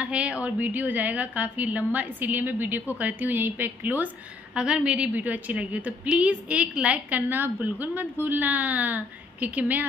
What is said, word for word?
है और वीडियो हो जाएगा काफ़ी लंबा, इसीलिए मैं वीडियो को करती हूँ यहीं पे क्लोज। अगर मेरी वीडियो अच्छी लगी हो तो प्लीज़ एक लाइक करना बिल्कुल मत भूलना, क्योंकि मैं